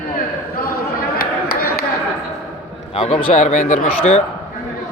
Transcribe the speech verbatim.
Yakup bu sefer indirmişti.